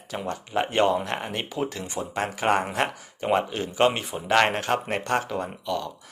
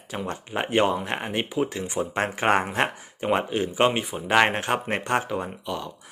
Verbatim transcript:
จังหวัดระยองฮะอันนี้พูดถึงฝนปานกลางฮะจังหวัดอื่นก็มีฝนได้นะครับในภาคตะวันออก